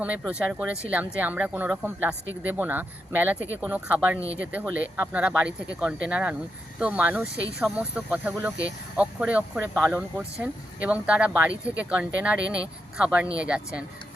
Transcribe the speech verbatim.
প্রথমে প্রচার করেছিলাম যে আমরা কোনো রকম প্লাস্টিক দেব না, মেলা থেকে কোনো খাবার নিয়ে যেতে হলে আপনারা বাড়ি থেকে কন্টেনার আনুন। তো মানুষ সেই সমস্ত কথাগুলোকে অক্ষরে অক্ষরে পালন করছেন এবং তারা বাড়ি থেকে কন্টেনার এনে খাবার নিয়ে যাচ্ছেন।